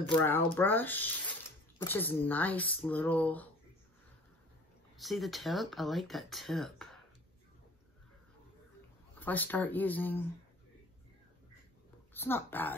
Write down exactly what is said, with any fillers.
brow brush, which is nice little, see the tip? I like that tip. If I start using, it's not bad.